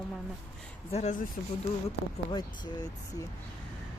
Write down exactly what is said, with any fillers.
У мене зараз ось буду викопувати ці